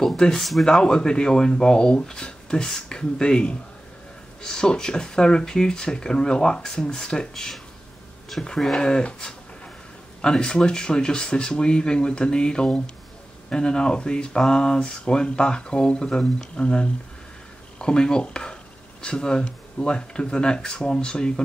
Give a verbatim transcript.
But this, without a video involved, this can be such a therapeutic and relaxing stitch to create. And it's literally just this weaving with the needle in and out of these bars, going back over them and then coming up to the left of the next one. So you're going